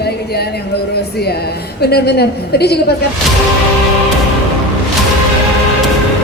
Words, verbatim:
Lagi jalan yang lurus ya. Benar-benar. Tadi juga pas